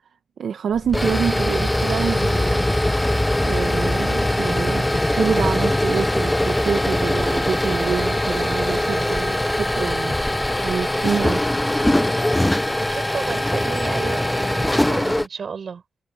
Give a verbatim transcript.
آآ خلاص أنتِ لازم تبقي تطلعي آآ يعني تحكي لي بقى عملتِ إيه في الproposal اللي اديتيه امبارح كده عجبِك الفكرة عملتيها؟ بُصّي هو حقيقي أيوه يعني هاعمل إن شاء الله.